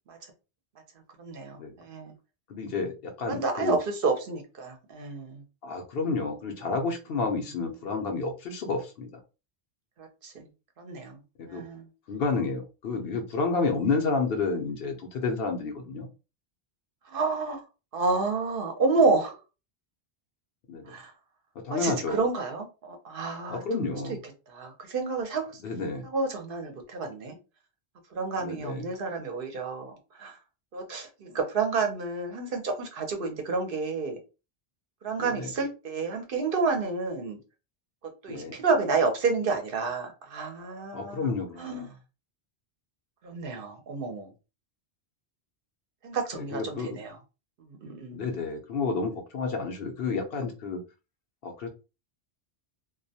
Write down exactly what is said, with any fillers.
맞아. 맞아. 그렇네요. 네. 예. 근데 이제 약간 불안도 아예 그 없을 수 없으니까. 예. 아 그럼요. 그리고 잘하고 싶은 마음이 있으면 불안감이 없을 수가 없습니다. 그렇지. 그렇네요. 예 그 아. 불가능해요. 그 이게 불안감이 없는 사람들은 인제 도태된 사람들이거든요. 아 어머. 네네. 아 아 진짜 당연하죠. 그런가요? 어 아 아 그럴 수도 그럼요. 있겠다. 그 생각을 사고 네네. 사고 전환을 못 해 봤네. 아 불안감이 네네. 없는 사람이 오히려 어 그러니까 불안감은 항상 쪼끔씩 가지고 있는데 그런 게 불안감이 네네. 있을 때 함께 행동하는 것도 이제 네. 필요하게 아예 없애는 게 아니라. 아 아. 그럼요, 그럼요. 그렇네요. 어머, 어머. 생각 네 정리가 그 좀 그 되네요. 음음음. 네네. 그런 거 너무 걱정하지 않으셔도 그 약간 그 어 그래